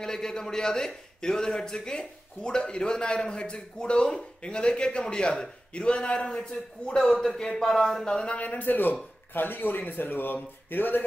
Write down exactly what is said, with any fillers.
கேட்க முடியாது. இருபது ஹெர்ட்ஸுக்கு கூட இருபதாயிரம் ஹெர்ட்ஸுக்கு கூடவும் எங்களுக்கு கேட்க முடியாது. இருபதாயிரம் ஹெர்ட்ஸுக்கு கூட ஒருத்தர் கேட்பாராக இருந்தால் அதை நாங்க என்ன சொல்லுவோம்? கலி ஒலின்னு சொல்லுவோம். இருபது